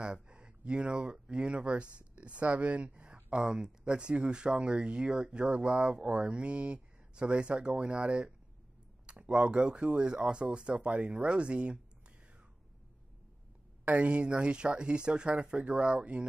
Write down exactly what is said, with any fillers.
have uni Universe seven. Um, let's see who's stronger, your your love or me. So they start going at it. While Goku is also still fighting Rosie, and he, you know, he's try, he's still trying to figure out, you know.